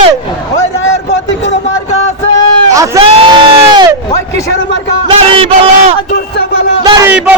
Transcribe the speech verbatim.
ওই রায়ের প্রতি কোনো মার্কা আছে আছে ওই কিসের মার্কা দাঁড়ি বলো জোরসে বলো দাঁড়ি